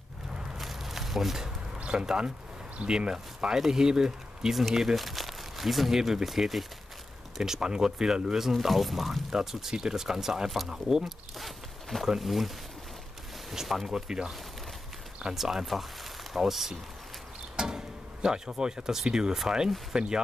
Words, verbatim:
Und könnt dann, indem ihr beide Hebel, diesen Hebel, diesen Hebel betätigt, den Spanngurt wieder lösen und aufmachen. Dazu zieht ihr das Ganze einfach nach oben und könnt nun den Spanngurt wieder ganz einfach rausziehen. Ja, ich hoffe, euch hat das Video gefallen. Wenn ja,